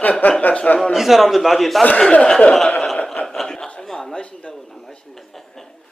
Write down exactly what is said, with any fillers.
이 사람들 나중에 딸 설마 안 하신다고는 안 하신 거네.